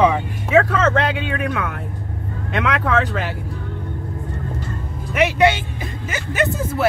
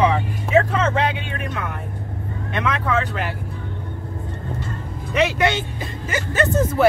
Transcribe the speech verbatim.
car. Your car raggedier than mine, and my car is raggedy. They, they, this, this is what.